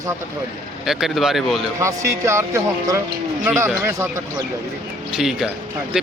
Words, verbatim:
ਸੱਤ ਅਠਵੰਜਾ। ਇੱਕ ਵਾਰੀ ਦੁਬਾਰੇ ਬੋਲ ਦਿਓ। ਅਠਾਸੀ ਚਾਰ ਚੌਹੱਤਰ ਨੜਿਨਵੇਂ ਸੱਤ ਅਠਵੰਜਾ ਵੀਰੇ। ਠੀਕ ਹੈ। ਤੇ